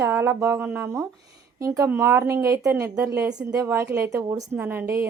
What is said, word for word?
చాలా బాగున్నాము. ఇంకా మార్నింగ్ అయితే నిద్ర లేసిందే వాకిలి అయితే ఊడుస్తున్నానండి.